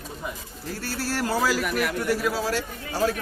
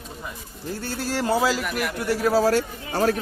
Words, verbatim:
কোথায়? দেখি দেখি দেখি মোবাইল একটু একটু দেখি রে বাবা রে, আমার